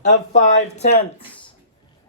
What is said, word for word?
of five tenths.